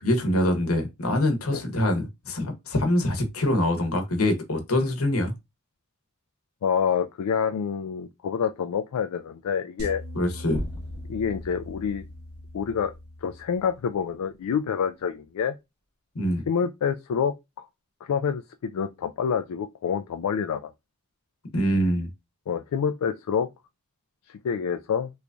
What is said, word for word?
그게 중요하던데 나는 쳤을 때 한 삼, 사십 킬로미터 나오던가? 그게 어떤 수준이야? 어, 그게 한, 그보다 더 높아야 되는데, 이게, 그렇지. 이게 이제 우리, 우리가 좀 생각해 보면은 이유배반적인 게 음, 힘을 뺄수록 클럽 헤드 스피드는 더 빨라지고 공은 더 멀리 나가. 음, 어, 힘을 뺄수록 쉽게 얘기해서